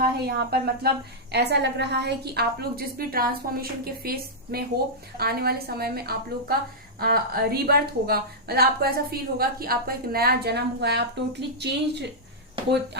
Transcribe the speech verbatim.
है यहाँ पर, मतलब ऐसा लग रहा है कि आप लोग जिस भी ट्रांसफॉर्मेशन के फेस में हो, आने वाले समय में आप लोग का रीबर्थ होगा। मतलब आपको ऐसा फील होगा कि आपका एक नया जन्म हुआ है, आप टोटली चेंज हो,